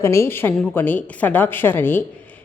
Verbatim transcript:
ஷண்முகனே, ஷடாக்ஷரனே,